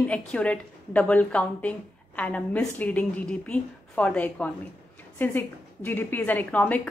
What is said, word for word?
inaccurate double counting and a misleading G D P for the economy. Since G D P is an economic